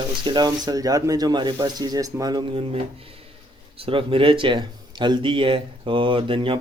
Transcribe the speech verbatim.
उसके अलावा हम सलाद में जो हमारे पास चीज़ें इस्तेमाल होंगी उनमें सुरख मिर्च है, हल्दी है और धनिया